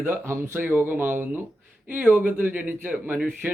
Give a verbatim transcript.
ഇത് ഹംസയോഗമാവുന്നു. ഈ യോഗത്തിൽ ജനിച്ച മനുഷ്യൻ